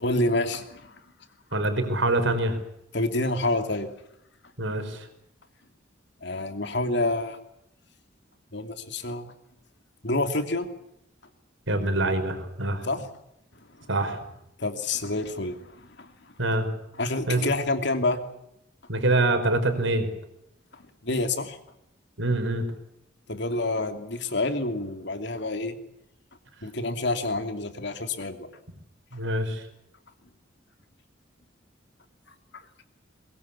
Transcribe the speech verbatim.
قول لي ماشي. ولا اديك محاولة تانية؟ طب اديني محاولة طيب. ماشي. آه، المحاولة قلنا سوسة جنوب افريقيا. يا ابن اللعيبة آه. صح؟ صح. طب زي الفل. آه. اخر بس كده احنا كام كام بقى؟ احنا كده تلاتة اتنين. ليا صح؟ امم طب يلا اديك سؤال وبعدها بقى ايه؟ ممكن امشي عشان عندي مذاكرة. اخر سؤال بقى. ماشي.